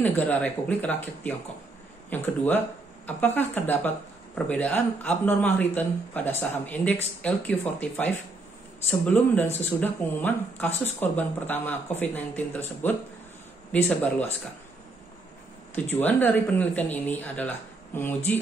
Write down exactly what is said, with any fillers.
negara Republik Rakyat Tiongkok. Yang kedua, apakah terdapat perbedaan abnormal return pada saham indeks L Q empat puluh lima sebelum dan sesudah pengumuman kasus korban pertama COVID sembilan belas tersebut disebarluaskan. Tujuan dari penelitian ini adalah menguji